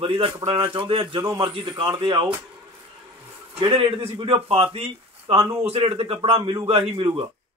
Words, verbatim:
बरी का कपड़ा लेना चाहते हैं जो मर्जी दुकान पर आओ, जेडे रेट की वीडियो पाती तुहानू उस रेट से कपड़ा मिलूगा ही मिलूगा।